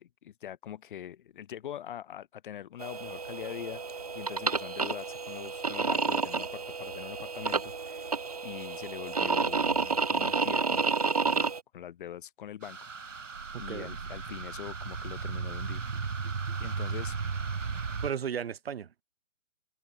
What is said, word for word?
y ya como que él llegó a, a- a tener una mejor calidad de vida y entonces empezó a endeudarse con los, con los bancos, ya un aparta- para tener un apartamento y se le volvió una piedra con, con las deudas con el banco Ok. y al, al fin eso como que lo terminó de hundir. Y entonces, Pero eso ya en España.